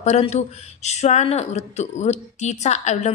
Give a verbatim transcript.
परंतु श्वान वृत्त वृत्तीचा अवलंब